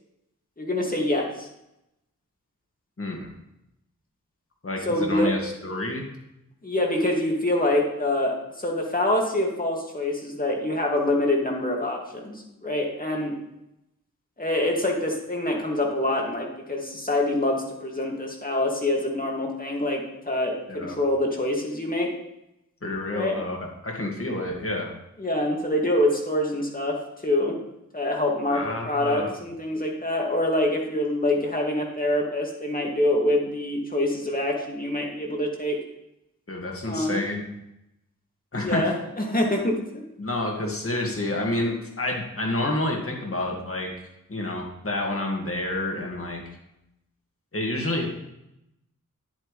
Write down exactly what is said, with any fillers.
you're going to say yes. Hmm. Like, so is it only has three? Yeah, because you feel like, uh, so the fallacy of false choice is that you have a limited number of options, right? And it's like this thing that comes up a lot, and like, because society loves to present this fallacy as a normal thing, like to yeah. control the choices you make. Pretty real. Right? Uh, I can feel it, yeah. Yeah, and so they do it with stores and stuff too, to help market uh, products and things like that. Or like if you're like having a therapist, they might do it with the choices of action you might be able to take. Dude, that's insane. Um, yeah. No, because seriously, I mean, I I normally think about like, you know, that when I'm there, and like, it usually